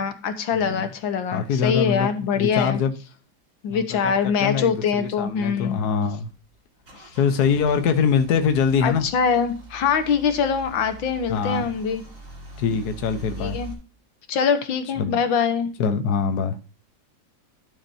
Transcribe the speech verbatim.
हाँ, अच्छा लगा अच्छा लगा, काफी सही ज्यादा है यार, मतलब बढ़िया है। विचार जब हम प्रकट विचार करते हैं ना मैच एक होते दूसरे हैं के तो सामने, तो हम्म। हाँ। चलो सही है, और क्या, फिर मिलते हैं फिर जल्दी, है ना। अच्छा है। हाँ ठीक है, चलो आते हैं, मिलते हैं हम हाँ भी। ठीक है, चल फिर ठीक बाय। है, चलो ठीक है, चल। Bye bye. चल हाँ बाय।